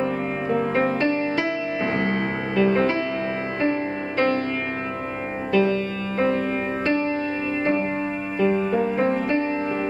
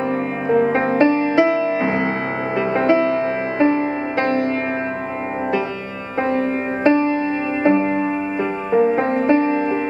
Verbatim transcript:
(no speech)